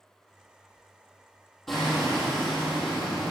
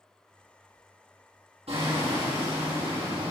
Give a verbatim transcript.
(no speech)